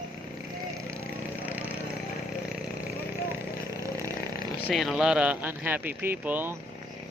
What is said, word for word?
I'm seeing a lot of unhappy people.